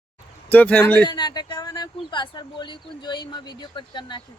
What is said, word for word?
તો ફેમિલી નાટક આવવાના કોણ પાછળ બોલી કોણ જોઈ માં વિડિયો કટ કરી નાખી